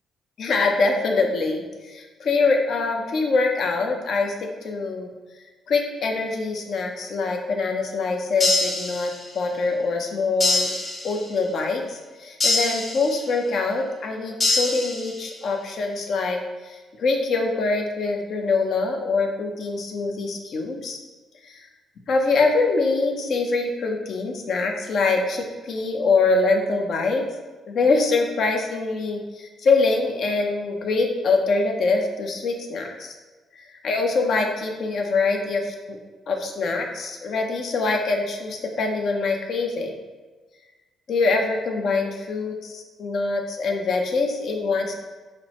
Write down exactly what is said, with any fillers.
Yeah, definitely. Pre um, pre-workout, I stick to quick energy snacks like banana slices with nut butter or small oatmeal bites. And then post-workout, I need protein-rich options like Greek yogurt with granola or protein smoothies cubes. Have you ever made savory protein snacks like chickpea or lentil bites? They're surprisingly filling and great alternative to sweet snacks. I also like keeping a variety of, of snacks ready so I can choose depending on my craving. Do you ever combine fruits, nuts, and veggies in one